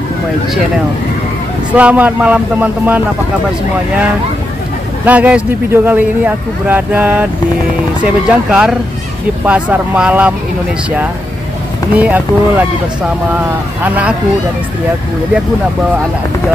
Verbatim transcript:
My channel. Selamat malam teman-teman, apa kabar semuanya? Nah guys, di video kali ini aku berada di Sebet Jangkar di Pasar Malam Indonesia. Ini aku lagi bersama anak aku dan istri aku. Jadi aku nak bawa anak aku jalan